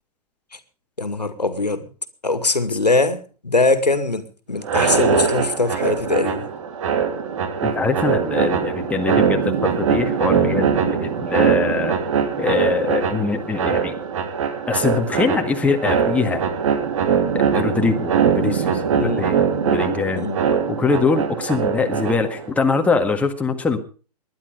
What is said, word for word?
يا نهار ابيض، اقسم بالله ده كان من من احسن الماتشات اللي انا شفتها في حياتي تقريبا. انت عارف انا ال- اللي بيتجنني بجد الفتره دي حوار بجد ال- آه، إن- يعني اصل انت متخيل عن ايه فرقه فيها رودريجو وفينيسيوس ومبابي وبلينجهام وكل دول اقسم بالله زباله. انت النهارده لو شفت ماتش